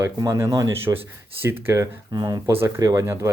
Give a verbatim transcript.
Як у мене на ніч ось сітки позакривання дверей